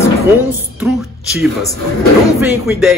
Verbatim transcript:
construtivas. Não vem com ideia